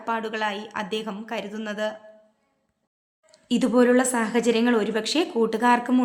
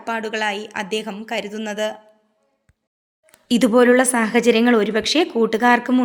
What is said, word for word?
പാടുകളായി അദ്ദേഹം കരുതുന്നത്. ഇതുപോലുള്ള സാഹചര്യങ്ങൾ ഒരുപക്ഷെ കൂട്ടുകാർക്കും